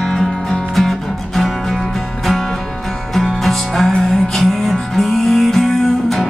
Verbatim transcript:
I can't need you.